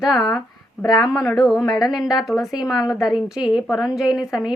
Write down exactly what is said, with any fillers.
బ్రాహ్మణుడు మెడ నిండా తులసీమాలను ధరించి పురంజయుని సమీప